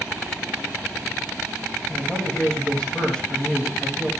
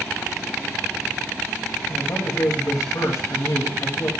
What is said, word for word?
And a couple things goes first for me. I feel